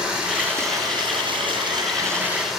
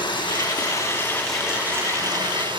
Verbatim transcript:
(no speech)